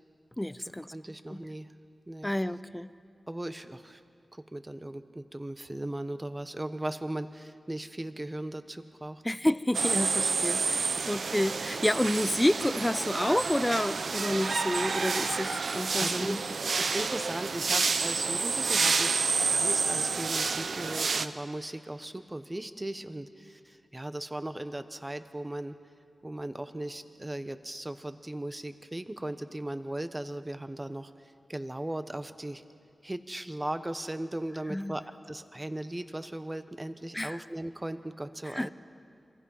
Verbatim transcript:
Ne, das K kannst du konnte ich noch nicht. nie, ne. Ah ja, okay. Aber ich ach, gucke mir dann irgend 'n dummen Film an oder was. Irgendwas, wo man nicht viel Gehirn dazu braucht. Ja, verstehe. Okay. Ja, und Musik hörst du auch oder oder nicht so? Oder wie ist das Also, mu grundsätzlich? ist interessant, ich habe als Jugendliche habe ich ganz, ganz viel Musik gehört und da war Musik auch super wichtig und ja, das war noch in der Zeit, wo man wo man auch nicht, äh, jetzt sofort die Musik kriegen konnte, die man wollte. Also, wir haben da noch gelauert auf die Hit-Schlagersendung, damit wir das eine Lied, was wir wollten, endlich aufnehmen konnten. Gott, so alt.